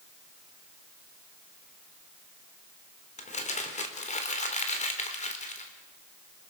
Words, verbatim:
(no speech)